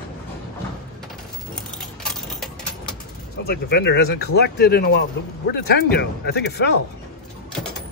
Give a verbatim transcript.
Sounds like the vendor hasn't collected in a while. Where did ten go? I think it fell.